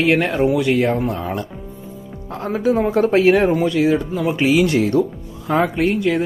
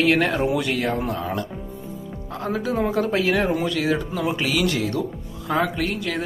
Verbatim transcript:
പയ്യനെ റിമൂവ് ചെയ്യാവുന്നതാണ്. എന്നിട്ട് നമുക്കത് പയ്യനെ റിമൂവ് ചെയ്തെടുത്ത് നമ്മൾ ക്ലീൻ ചെയ്തു. ആ ക്ലീൻ ചെയ്ത്